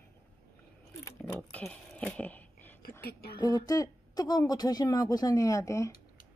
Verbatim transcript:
이렇게. 됐다. 이거 뜨, 뜨거운 거 조심하고선 해야 돼.